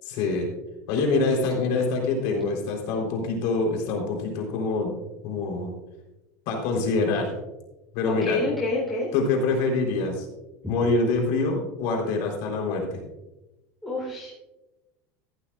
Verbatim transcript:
Sí. Oye, mira esta, mira esta que tengo. Esta está un poquito, está un poquito como, como para considerar. Pero Ok, ok, mira, ok. ¿tú qué preferirías? ¿Morir de frío o arder hasta la muerte? Uf,